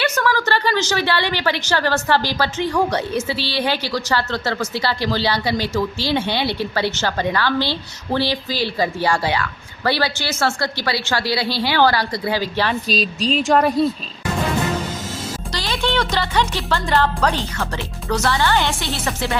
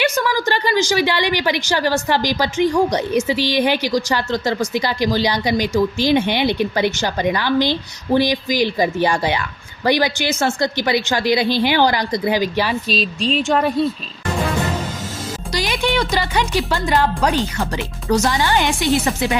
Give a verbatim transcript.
समान उत्तराखंड विश्वविद्यालय में परीक्षा व्यवस्था बेपटरी हो गई। स्थिति ये है कि कुछ छात्र उत्तर पुस्तिका के मूल्यांकन में तो उत्तीर्ण हैं, लेकिन परीक्षा परिणाम में उन्हें फेल कर दिया गया। वही बच्चे संस्कृत की परीक्षा दे रहे हैं और अंक गृह विज्ञान के दिए जा रहे हैं। तो ये थी उत्तराखंड की पंद्रह बड़ी खबरें। रोजाना ऐसे ही सबसे पहले